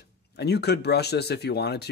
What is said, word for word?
And you could brush this if you wanted to.